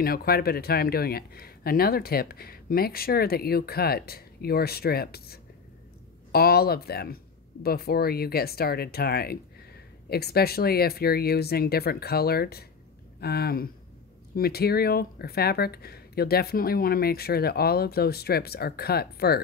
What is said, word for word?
you know, quite a bit of time doing it. Another tip, make sure that you cut your strips, all of them, before you get started tying. Especially if you're using different colored um, material or fabric, you'll definitely want to make sure that all of those strips are cut first.